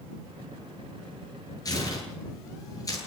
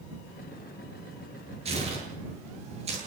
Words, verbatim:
(no speech)